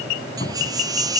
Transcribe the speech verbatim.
(no speech)